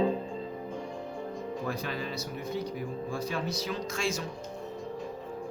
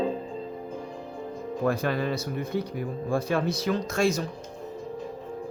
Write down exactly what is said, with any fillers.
On pourrait faire une annulation du flic, mais bon, on va faire mission trahison.